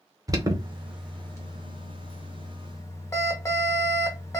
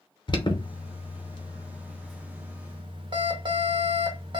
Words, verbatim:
(no speech)